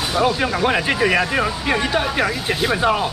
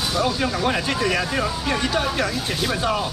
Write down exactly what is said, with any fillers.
哦，不用赶快来，这这呀，这种这样一到这样一剪铁板烧哦，